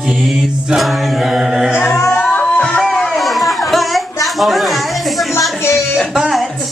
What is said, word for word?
Keith's Diner. But that's oh, right. From Lucky. But